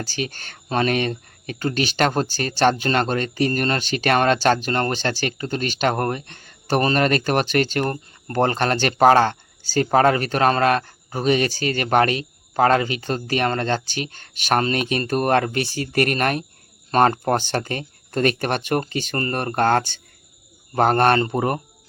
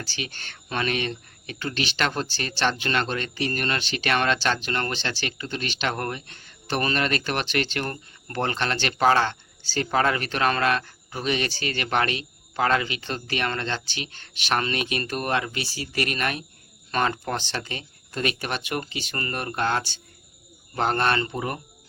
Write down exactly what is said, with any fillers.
আছি, মানে একটু ডিস্টার্ব হচ্ছে। চারজনা করে, তিনজনের সিটে আমরা চারজনা বসে আছি, একটু তো ডিস্টার্ব হবে। তো বন্ধুরা দেখতে পাচ্ছ এই যে বল খেলার যে পাড়া, সেই পাড়ার ভিতর আমরা ঢুকে গেছি, যে বাড়ি পাড়ার ভিতর দিয়ে আমরা যাচ্ছি। সামনে কিন্তু আর বেশি দেরি নাই, মাঠ পশ্চাতে। তো দেখতে পাচ্ছ কি সুন্দর গাছ বাগান পুরো।